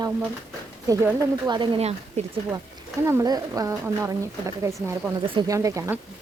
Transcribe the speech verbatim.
ആകുമ്പം സെഹിയോണിലൊന്നും പോവാതെ എങ്ങനെയാണ് തിരിച്ച് പോവാം. അപ്പം നമ്മൾ ഒന്ന് ഉറങ്ങി ഫുഡൊക്കെ കഴിച്ച് നേരെ പോകുന്നത് സെഹിയോണിലേക്കാണ്.